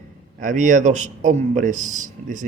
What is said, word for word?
había dos hombres, dice,